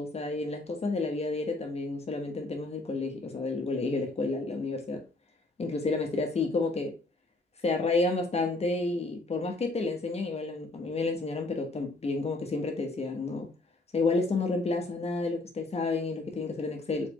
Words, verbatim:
O sea, y en las cosas de la vida diaria también, no solamente en temas del colegio, o sea, del colegio, la escuela, la universidad, inclusive la maestría, sí, como que se arraigan bastante y por más que te le enseñan, igual a, a mí me la enseñaron, pero también como que siempre te decían, no, o sea, igual esto no reemplaza nada de lo que ustedes saben y lo que tienen que hacer en Excel.